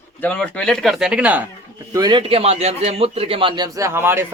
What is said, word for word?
जब हम टॉयलेट करते हैं ठीक ना, टॉयलेट के माध्यम से, मूत्र के माध्यम से हमारे